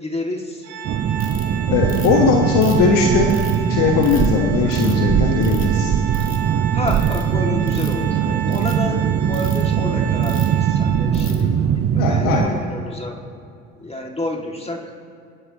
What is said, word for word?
gideriz. Evet, oradan sonra dönüşte şey yapabiliriz ama değişim üzerinden gelebiliriz. Ha bak böyle güzel olur. Ona da bu arada hiç orada karar veririz. Sen de bir şey. Yani, aynen. Yani doyduysak